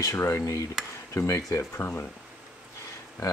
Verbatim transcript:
I need to make that permanent.